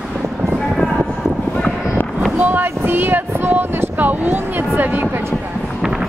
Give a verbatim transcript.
Молодец, солнышко, умница, Викочка.